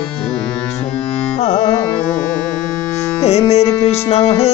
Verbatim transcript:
कृष्ण आओ, हे मेरे कृष्णा है